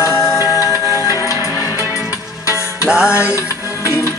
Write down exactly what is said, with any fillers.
Like in